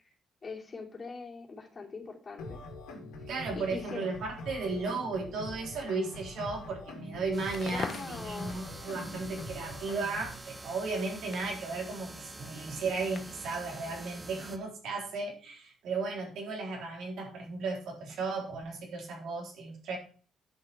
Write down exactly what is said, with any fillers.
es siempre bastante importante. Claro, por Y, y ejemplo, siempre, la parte del logo y todo eso lo hice yo porque me doy mañas y wow, soy bastante creativa, pero obviamente nada que ver como que si me lo hiciera alguien que sabe realmente cómo se hace. Pero bueno, tengo las herramientas, por ejemplo, de Photoshop o no sé qué usas vos, Illustrator.